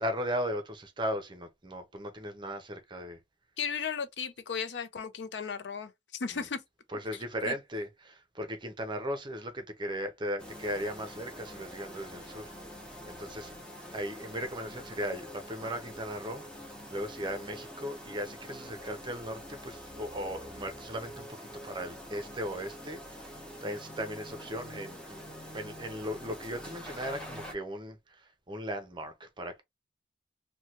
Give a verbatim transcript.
estás rodeado de otros estados y no, no, pues no tienes nada cerca de... Quiero ir a lo típico, ya sabes, como Quintana Roo. Mm, Pues es diferente, porque Quintana Roo es lo que te, quedaría- te, te quedaría más cerca si vas llegando desde el sur. Entonces, ahí mi recomendación sería ir va primero a Quintana Roo, luego Ciudad de México, y ya si quieres acercarte al norte, pues, o, o moverte solamente un poquito para el este o oeste, también, también es opción. En, en- en lo, lo que yo te mencionaba era como que un, un landmark para